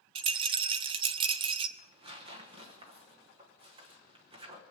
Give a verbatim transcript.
(no speech)